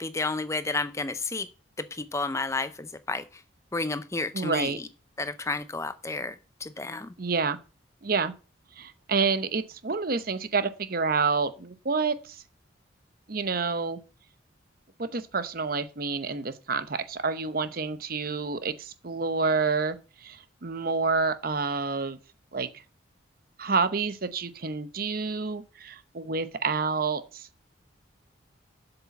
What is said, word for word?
be the only way that I'm gonna see the people in my life is if I bring 'em here to Right. me instead of trying to go out there to them. Yeah. Yeah. And it's one of those things you gotta figure out what, you know, what does personal life mean in this context? Are you wanting to explore more of, like, hobbies that you can do without